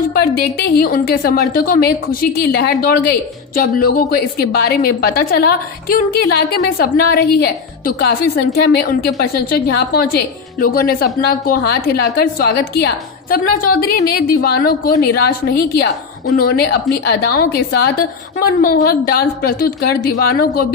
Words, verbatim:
पर देखते ही उनके समर्थकों में खुशी की लहर दौड़ गई। जब लोगों को इसके बारे में पता चला कि उनके इलाके में सपना आ रही है तो काफी संख्या में उनके प्रशंसक यहाँ पहुँचे। लोगों ने सपना को हाथ हिलाकर स्वागत किया। सपना चौधरी ने दीवानों को निराश नहीं किया। उन्होंने अपनी अदाओं के साथ मनमोहक डांस प्रस्तुत कर दीवानों को